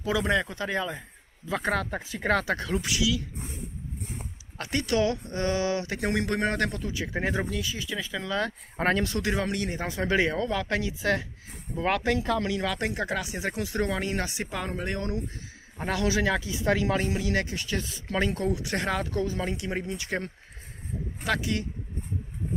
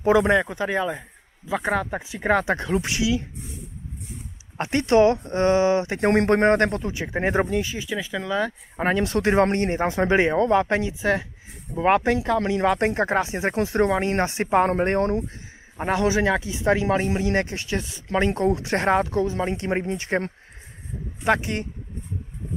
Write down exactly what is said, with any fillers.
podobné jako tady, ale dvakrát tak, třikrát tak hlubší. A tyto, teď neumím pojmenovat ten potůček, ten je drobnější ještě než tenhle a na něm jsou ty dva mlýny. Tam jsme byli, jo, Vápenice, nebo Vápenka, mlýn Vápenka, krásně zrekonstruovaný, nasypáno milionů. A nahoře nějaký starý malý mlýnek ještě s malinkou přehrádkou, s malinkým rybníčkem. Taky